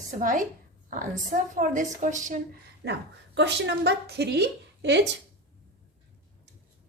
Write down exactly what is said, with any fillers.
That's why answer for this question. Now question number three is